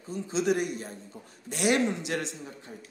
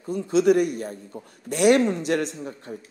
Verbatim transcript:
그건 그들의 이야기고 내 문제를 생각할 때